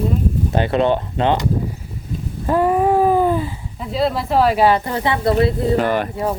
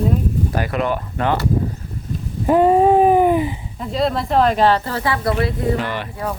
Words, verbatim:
ตายเคราะห์เนาะถ้าเชิญมาซอยกับโทรศัพท์กับวิทยุ